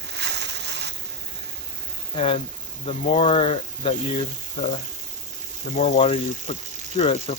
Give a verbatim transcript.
And the more that you, the, the more water you put through it, so